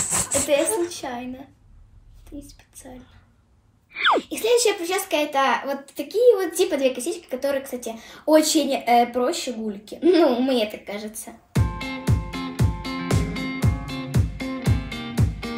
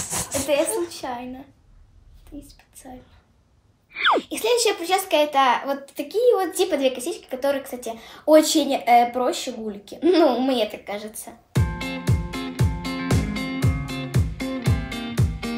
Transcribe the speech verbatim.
Это я случайно. Это не специально. И следующая прическа это вот такие вот типа две косички, которые, кстати, очень э, проще гульки. Ну, мне так кажется.